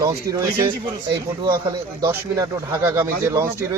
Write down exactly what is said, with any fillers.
লঞ্চটি রয়েছে এই পটুয়াখালী দশ মিনিট ও ঢাকাগামী যে লঞ্চটি